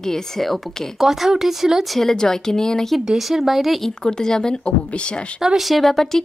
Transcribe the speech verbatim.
গিয়েছে অপুকে। কথা উঠেছিল ছেলে জয়কে নিয়ে নাকি দেশের বাইরে ঈদ করতে যাবেন অপু বিশ্বাস, তবে সে ব্যাপারটি